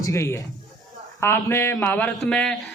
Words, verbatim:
गई है। आपने महाभारत में